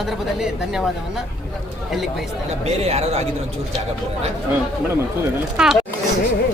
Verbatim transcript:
ಸಂದರ್ಭದಲ್ಲಿ ಧನ್ಯವಾದವನ್ನ ಎಲ್ಲಿಗೆ ಬಯಸ್ತೇನೆ. ಬೇರೆ ಯಾರಾದ್ರೂ ಆಗಿದ್ರು ಒಂಚೂರು ಜಾಗ